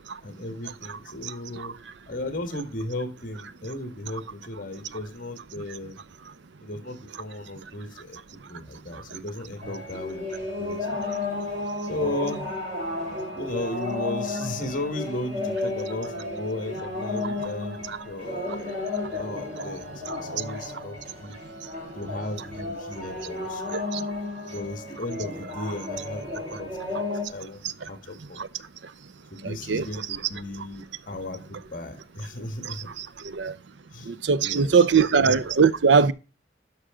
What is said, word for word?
and everything. So I, I just hope they help him. I just hope they help him so that it does not uh, it does not become one of those uh, people like that. So it doesn't end up that way, honestly. So you know, he was he's always loved me to talk about football and something every time uh, now and then. So it's always lovely to have you here also. But it's the end of the day and I have a couple of things I want to catch up on. So this is Okay. going to be our goodbye. We'll talk. We'll yes, talk later. I so hope to have you